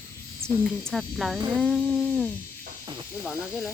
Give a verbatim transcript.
ชิมดูจัดเลย